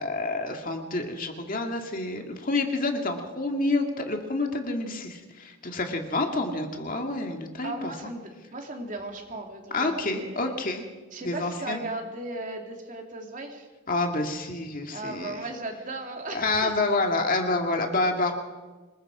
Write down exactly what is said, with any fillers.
Heu, enfin de je regarde là, c'est le premier épisode était en premier octo le premier octobre deux mille six. Donc ça fait vingt ans bientôt. Ah ouais, le temps il Alors moi passe, ça hein. me dé moi ça me dérange pas en vrai de Ah regarder OK, des OK. je sais Des pas si tu as anciennes? regardé, heu, Desperate Housewives? Ah bah si, heu, Ah bah c'est moi j'adore, hein. ah bah voilà, ah bah voilà, bah bah